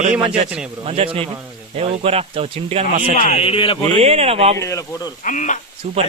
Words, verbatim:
మంచిగా వచ్చినాయి బ్రో, మంచిగా వచ్చినాయి. ఏ ఊకోరా చింటిగా మస్తు వచ్చింది. బాబు సూపర్.